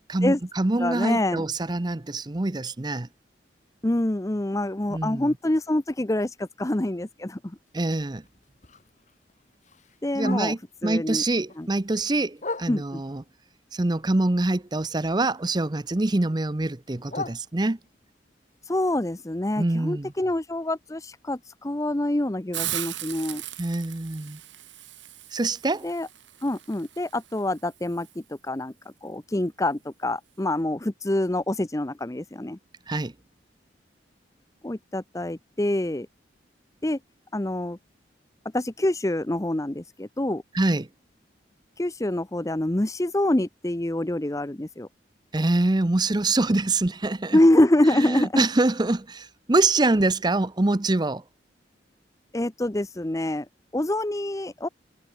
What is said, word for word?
かもです家紋が入っかね。たお皿なんてすごいですね。うんうん、ま、もう、あ、ほんうん。とにその時ぐらいしか使わないんですけど。ええ。で、じゃ、もう普毎毎通に年毎年、あうんうん。の、その家紋が入ったお皿は、お正月に日の目を見るっていうことですね。そうですうね、基本ん。的にお正月しか使わないような気がしますね。うーん。そして？でうんうん、で、あとは伊達巻きとかなんかこう金柑とか、まあ、もう普通のおせちの中身ですよね。はい。をいただいて、で、あの、私九州の方なんですけどはい。九州の方であの蒸し雑煮っていうお料理があるんですよ。ええ、面白そうですね。蒸しちゃうんですか？おお餅を。えっとですね、お雑煮を